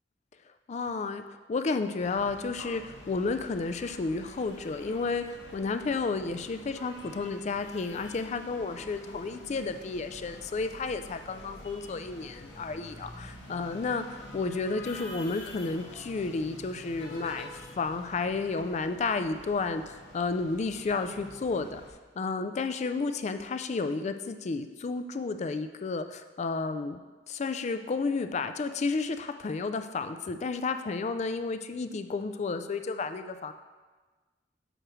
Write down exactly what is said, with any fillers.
哦，我感觉啊，就是我们可能是属于后者，因为我男朋友也是非常普通的家庭，而且他跟我是同一届的毕业生，所以他也才刚刚工作一年而已啊。呃，那我觉得就是我们可能距离就是买房还有蛮大一段呃努力需要去做的。嗯，但是目前他是有一个自己租住的一个呃算是公寓吧，就其实是他朋友的房子，但是他朋友呢，因为去异地工作了，所以就把那个房